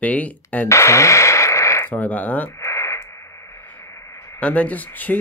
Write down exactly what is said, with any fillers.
B, enter. Sorry about that. And then just choose